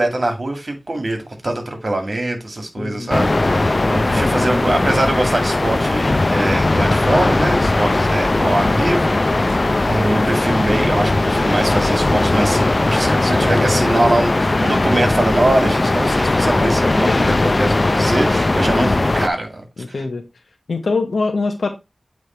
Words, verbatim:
Meta na rua, eu fico com medo, com tanto atropelamento, essas coisas, sabe? Deixa eu fazer, apesar de eu gostar de esporte é, lá de fora, né? Esportes é, ao ar livre, eu prefiro bem, eu acho que eu prefiro mais fazer esporte mais simples. Se eu tiver que assinar lá um documento falando, olha, a gente não precisa responsabilizar isso, não acontece com você, eu já não vou, cara. Entendi. Então, umas